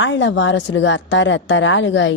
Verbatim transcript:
వాళ్ళ వారసులుగా తరతరాలుగా